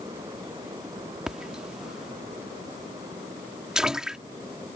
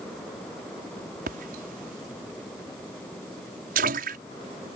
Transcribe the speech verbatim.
(no speech)